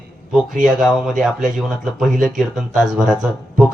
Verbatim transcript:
पोखरी या गावामध्ये आपल्या जीवनातलं पहिलं कीर्तन तासभराचं